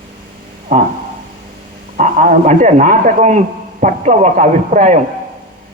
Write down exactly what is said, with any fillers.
అంటే నాటకం పట్ల ఒక అభిప్రాయం